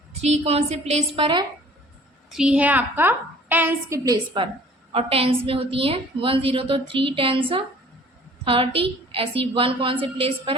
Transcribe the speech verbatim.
Three कौन से place पर है? थ्री है आपका टेंस के प्लेस पर, और टेंस में होती हैं वन ज़ीरो, तो थ्री टेंस थर्टी। ऐसी वन कौन से प्लेस पर है?